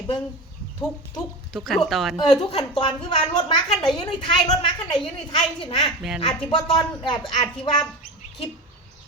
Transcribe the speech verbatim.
เบิ้งทุกทุกทุกขั้นตอนเออทุกขั้นตอนคือว่ารถม้าขั้นไหนยืนในไทยรถม้าขั้นไหนยืนในไทยสินะอาจจะบ่ตอนอาจจะว่าคลิป